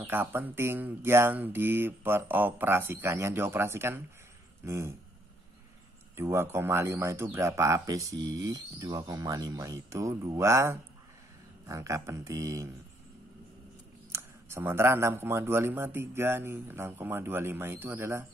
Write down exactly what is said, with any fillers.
angka penting yang diperoperasikan. Yang dioperasikan nih dua koma lima itu berapa A P sih? dua koma lima itu dua angka penting. Sementara enam koma dua lima tiga nih, enam koma dua lima itu adalah